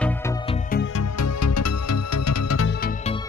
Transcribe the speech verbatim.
(no speech)